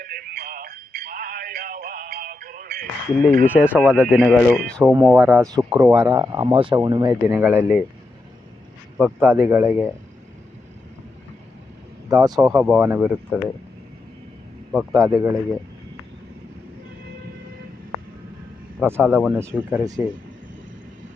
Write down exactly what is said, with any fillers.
ಇಲ್ಲಿ ವಿಶೇಷವಾದ ದಿನಗಳು ಸೋಮವಾರ, ಶುಕ್ರವಾರ, ಅಮಾವಾಸ್ಯೆ ಹುಣ್ಣಿಮೆ ದಿನಗಳಲ್ಲಿ ಭಕ್ತಾದಿಗಳಿಗೆ ದಾಸೋಹ ಭವನವಿರುತ್ತದೆ. ಭಕ್ತಾದಿಗಳಿಗೆ ಪ್ರಸಾದವನ್ನು ಸ್ವೀಕರಿಸಿ